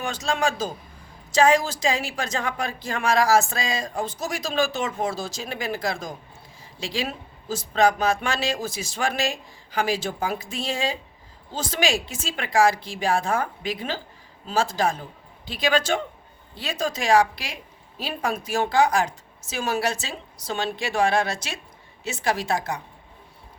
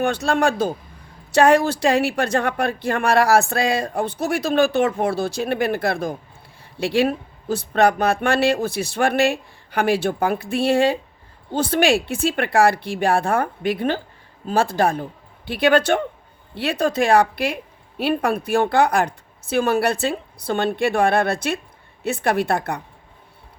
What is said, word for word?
घोंसला मत दो, चाहे उस टहनी पर जहाँ पर कि हमारा आश्रय है उसको भी तुम लोग तोड़ फोड़ दो, छिन्न भिन्न कर दो। लेकिन उस परमात्मा ने, उस ईश्वर ने हमें जो पंख दिए हैं उसमें किसी प्रकार की बाधा विघ्न मत डालो। ठीक है बच्चों, ये तो थे आपके इन पंक्तियों का अर्थ शिवमंगल सिंह सुमन के द्वारा रचित इस कविता का।